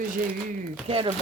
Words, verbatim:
J'ai eu quelle